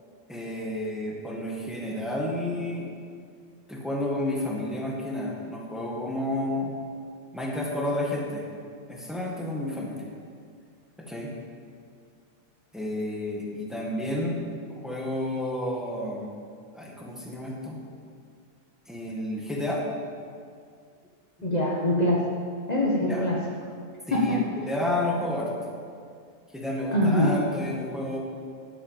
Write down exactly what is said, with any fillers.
Eh, por lo general, estoy jugando con mi familia más que nada. No juego como Minecraft con otra gente. Es solamente con mi familia. ¿Cachai? Eh, y también juego. Ay, ¿cómo se llama esto? El G T A. Ya, un clásico. Ese sí es un Ya. clásico. Sí, el G T A lo juego harto. G T A me gusta harto, Ajá. es un juego.